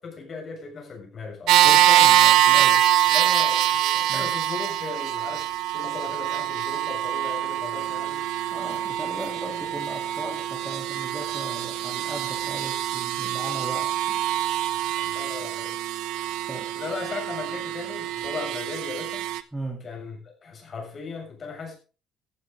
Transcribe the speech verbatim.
Tanto que dia a dia atleta não serve de merda. Era do grupo que era uma colega da casa do grupo, a colega da casa da casa. Ah, então agora só que por nós fora, para fazer uma comunicação, a arte da college de Mama Wa. لا لا ساعتها لما جيت تاني طبعا مجالي يا باشا كان حرفيا كنت انا حاسس